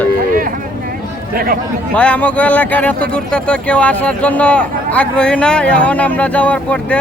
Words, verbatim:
ভাই আমাকে এলাকার এত দূরটা তো কেউ আসার জন্য আগ্রহী না, এখন আমরা যাওয়ার পর